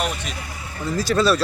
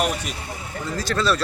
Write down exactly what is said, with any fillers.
উচিত, মানে নিচে ফেলে